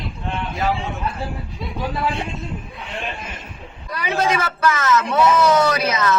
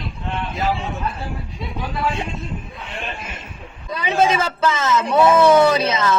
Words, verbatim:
Ganpati Bappa Morya.